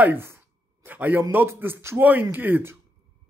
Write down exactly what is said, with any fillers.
life. I am not destroying it.